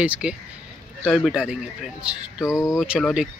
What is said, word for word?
इसके तो बिठा देंगे फ्रेंड्स। तो चलो देख